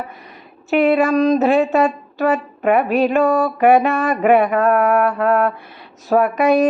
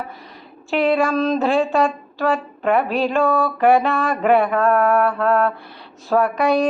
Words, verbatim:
चिरं धृतत्वत्प्रविलोकनाग्रहाः स्वकै